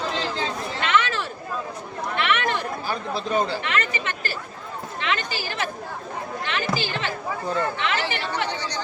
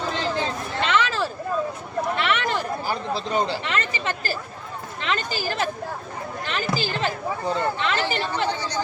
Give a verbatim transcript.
நானூறு நானூறு நானூத்தி பத்து ரூபா நானூத்தி பத்து நானூத்தி இருபது நானூத்தி இருபது நானூத்தி முப்பது